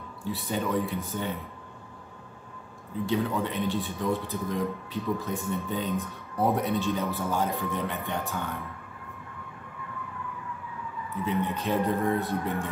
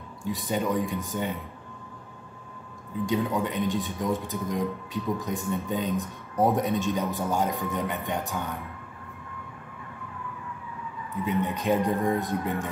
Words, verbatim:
You said all you can say. You've given all the energy to those particular people, places, and things, all the energy that was allotted for them at that time. You've been their caregivers, you've been their